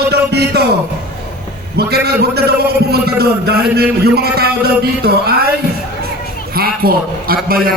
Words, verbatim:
daw dito. Magkano, huwag na daw ako pumunta doon dahil yung mga tao daw dito ay hakot at bayan.